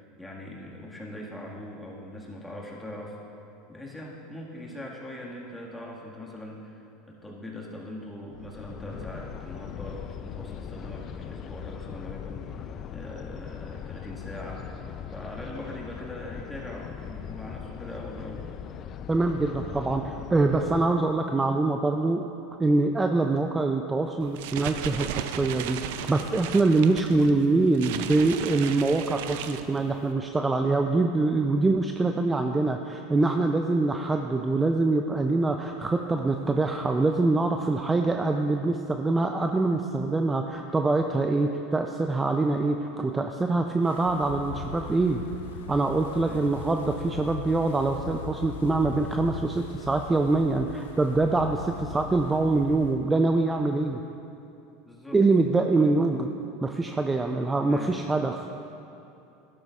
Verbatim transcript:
يعني الاوبشن ده يفعله او الناس ما تعرفش تعرف، بحيث يعني ممكن يساعد شويه ان انت تعرف انت مثلا التطبيق ده استخدمته مثلا ثلاث ساعات النهارده، متوسط استخدامك في الاسبوع ده مثلا وليكن ثلاثين ساعه، فعلى الواحد يبقى كده يتابع مع نفسه كده اول باول. تمام جدا طبعا. آه، بس انا عاوز اقول لك معلومه برضو، ان اغلب مواقع التواصل الاجتماعي فيها الخاصيه دي، بس احنا اللي مش ملمين بالمواقع التواصل الاجتماعي اللي احنا بنشتغل عليها، ودي ودي مشكله تانية عندنا، ان احنا لازم نحدد ولازم يبقى لنا خطه بنتبعها، ولازم نعرف الحاجه قبل بنستخدمها قبل ما نستخدمها طبيعتها ايه، تاثيرها علينا ايه، وتاثيرها فيما بعد على الشباب ايه. انا قلت لك النهارده في شباب بيقعد على وسائل التواصل الاجتماعي ما بين خمس وست ساعات يوميا، طب ده بعد الست ساعات اللي ضاعوا من يومه ده ناوي يعمل ايه؟ ايه اللي متبقي من يومه؟ مفيش حاجه يعملها ومفيش هدف.